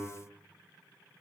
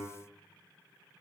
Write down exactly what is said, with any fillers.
(no speech)